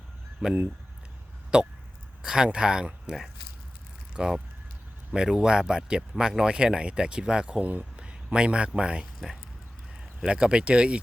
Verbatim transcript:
มันตกข้างทางนะก็ไม่รู้ว่าบาดเจ็บมากน้อยแค่ไหนแต่คิดว่าคงไม่มากมายนะแล้วก็ไปเจออีก